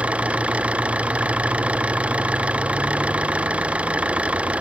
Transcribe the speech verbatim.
(no speech)